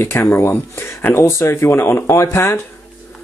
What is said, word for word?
your camera one. And also if you want it on iPad,